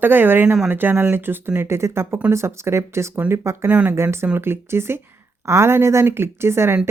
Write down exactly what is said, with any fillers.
కొత్తగా ఎవరైనా మన ఛానల్ని చూస్తున్నట్టయితే తప్పకుండా సబ్స్క్రైబ్ చేసుకోండి. పక్కనే ఉన్న గంట సింబల్ క్లిక్ చేసి ఆల్ అనే దాన్ని క్లిక్ చేశారంటే